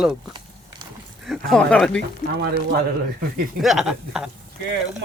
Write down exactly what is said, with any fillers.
লোক আমারে আমারে ওয়ালে লোক কে